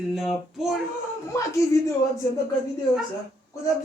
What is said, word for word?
Na Paul, moi qui vidéo, c'est donc une vidéo ça.